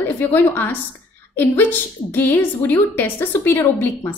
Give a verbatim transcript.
if you're going to ask, in which gaze would you test the superior oblique muscle?